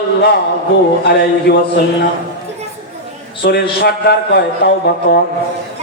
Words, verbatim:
সাল্লাল্লাহু আলাইহি ওয়াসাল্লাম। সূরা সর্দার কয় তাওবা কর।